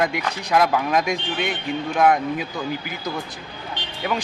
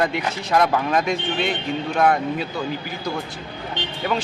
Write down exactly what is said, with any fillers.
দেখছি সারা বাংলাদেশ জুড়ে হিন্দুরা নিহত নিপীড়িত হচ্ছে এবং